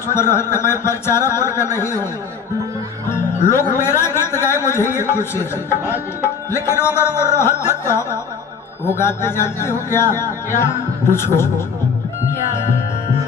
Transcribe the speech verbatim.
पर रहते मैं प्रचारक उनका नहीं हूँ, लोग मेरा गीत गाए मुझे ये खुशी है, लेकिन अगर वो रहते तो वो गाते जानती हो क्या? पूछो क्या?